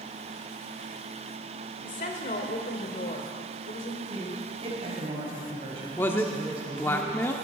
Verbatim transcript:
Sentinel opened the door. It was a blackmail?